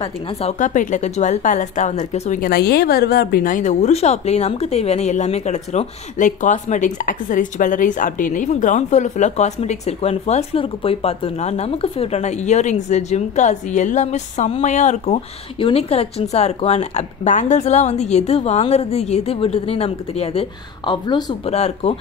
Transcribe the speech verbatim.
பார்த்தீங்கன்னா சவுகாப்பேட்டில் இருக்க jewel palace தான் வந்திருக்கு. ஸோ இங்கே நான் ஏன் வருவேன் அப்படின்னா இந்த ஒரு ஷாப்லேயே நமக்கு தேவையான எல்லாமே கிடச்சிரும். லைக் காஸ்மெட்டிக்ஸ், ஆக்சசரிஸ், ஜுவல்லரிஸ் அப்படின்னு. இவன் கிரவுண்ட் ஃப்ளோரில் ஃபுல்லாக காஸ்மெட்டிக்ஸ் இருக்கும். அண்ட் ஃபர்ஸ்ட் ஃப்ளோருக்கு போய் பார்த்தோம்னா நமக்கு ஃபேவரட்டான இயரிங்ஸு, ஜிம்காஸ் எல்லாமே செம்மையாக இருக்கும். யூனிக் கலெக்ஷன்ஸாக இருக்கும். அண்ட் பேங்கிள்ஸ்லாம் வந்து எது வாங்குறது எது விடுறதுனே நமக்கு தெரியாது, அவ்வளோ சூப்பராக இருக்கும்.